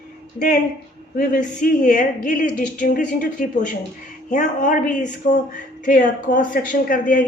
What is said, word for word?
Then we will see here gill is distinguished into three portions. यहाँ और भी इसको क्रॉस सेक्शन कर दिया